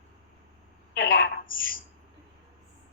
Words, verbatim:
Relax.